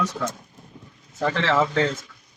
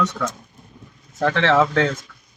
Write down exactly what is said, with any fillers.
नमस्कार. Saturday half day